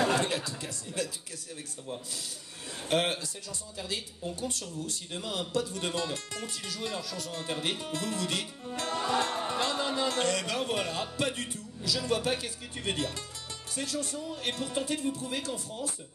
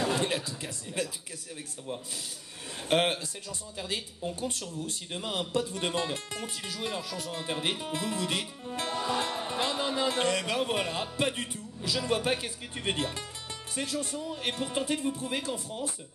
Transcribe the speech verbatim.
Il a tout cassé, il a tout cassé avec sa voix. Euh, cette chanson interdite, on compte sur vous. Si demain un pote vous demande ont-ils joué leur chanson interdite, vous vous dites non, non, non, non. Eh ben voilà, pas du tout. Je ne vois pas qu'est-ce que tu veux dire. Cette chanson est pour tenter de vous prouver qu'en France,